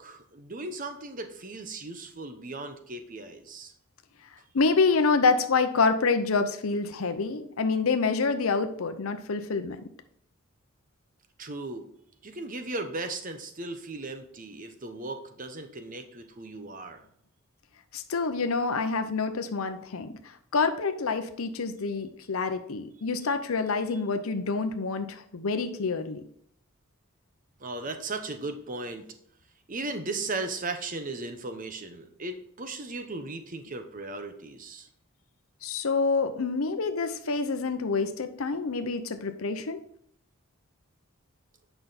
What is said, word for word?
Doing something that feels useful beyond K P Is. Maybe, you know, that's why corporate jobs feels heavy. I mean, they measure the output, not fulfillment. True. You can give your best and still feel empty if the work doesn't connect with who you are. Still, you know, I have noticed one thing. Corporate life teaches the clarity. You start realizing what you don't want very clearly. Oh, that's such a good point. Even dissatisfaction is information. It pushes you to rethink your priorities. So maybe this phase isn't wasted time, maybe it's a preparation.